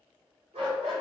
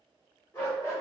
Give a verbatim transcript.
(no speech)